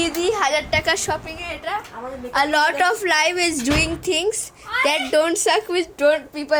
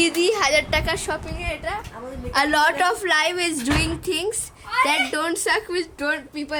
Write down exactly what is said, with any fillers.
Easy হাজার টাকা shopping এ এটা. A lot of life is doing things that don't suck with don't people